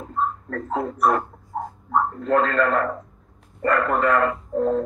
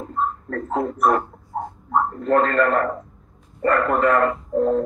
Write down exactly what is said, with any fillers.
Godinama, tako da